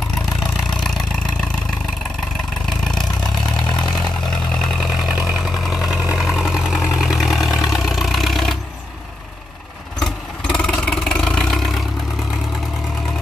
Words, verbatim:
(no speech)